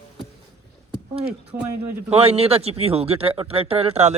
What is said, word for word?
ਓਏ ਇੱਥੋਂ ਆਏ ਨੂੰ ਕੋਈ ਨਹੀਂ ਤਾਂ ਚਿਪਕੀ ਹੋਊਗੀ ਟਰੈਕਟਰ ਦੇ ਟਰਾਲੇ